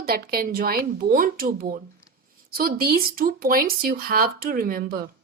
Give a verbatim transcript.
that can join bone to bone. So these two points you have to remember.